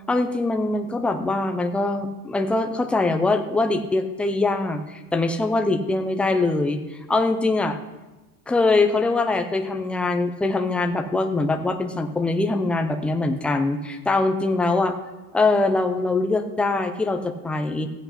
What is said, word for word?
เอาจริงๆมันมันก็แบบว่ามันก็มันก็เข้าใจอะว่าว่าหลีกเลี่ยงได้ยากแต่ไม่ใช่ว่าหลีกเลี่ยงไม่ได้เลยเอาจริงๆอะเคยเขาเรียกว่าอะไรอะเคยทำงานเคยทำงานแบบว่าเหมือนแบบว่าเป็นสังคมในที่ทำงานแบบเนี้ยเหมือนกันแต่เอาจริงๆแล้วอะเออเราเราเลือกได้ที่เราจะไป